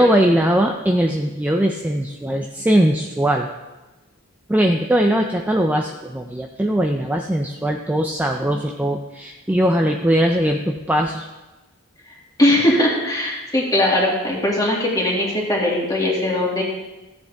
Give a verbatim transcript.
bailaba en el sentido de sensual, sensual. Porque hay gente que baila bachata lo básico, no, ella te lo bailaba sensual, todo sabroso, todo. Y ojalá y pudiera seguir tus pasos. Sí, claro, hay personas que tienen ese talento y ese don de